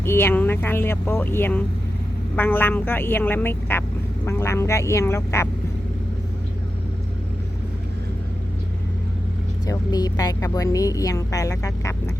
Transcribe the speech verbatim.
เอียงนะคะเรือโป๊เอียงบางลำก็เอียงแล้วไม่กลับบางลำก็เอียงแล้วกลับโชคดีไปขบวนนี้เอียงไปแล้วก็กลับนะคะ